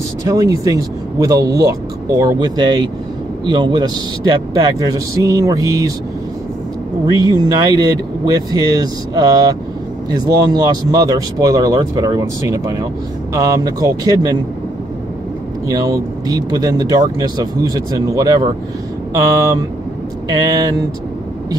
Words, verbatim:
telling you things with a look or with a, you know, with a step back. There's a scene where he's reunited with his uh, his long lost mother. Spoiler alerts, but everyone's seen it by now. Um, Nicole Kidman. You know, deep within the darkness of who's it's and whatever, um, and